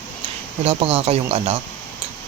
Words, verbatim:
Wala pa nga kayong anak?